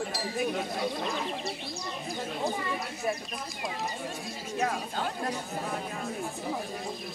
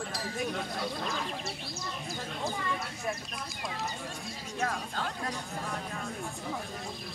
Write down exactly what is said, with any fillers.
Ja,